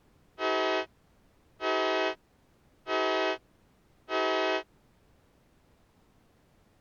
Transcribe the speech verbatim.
(no speech)